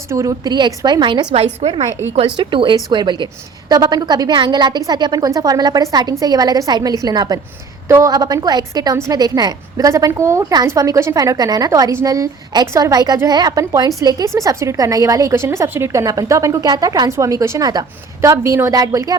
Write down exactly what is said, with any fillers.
To root three x Y minus Y square equals to to A square बोल के। तो अब अपन को कभी भी एंगल आते के साथ ही अपन कौन सा फॉर्मूला पढ़े स्टार्टिंग से, ये वाला इधर साइड में लिख लेना अपन। तो अब अपन को x के टर्म्स में देखना है, बिकॉज अपन को ट्रांसफॉर्म इक्वेशन फाइंड आउट करना है ना। तो ओरिजिनल x और y का जो है अपन पॉइंट्स लेके इसमें सब्स्टिट्यूट करना है, ये वाले इक्वेशन में सब्स्टिट्यूट करना अपन। तो अपन को क्या आता, ट्रांसफॉर्म इक्वेशन आता। तो अब वी नो दैट बोल के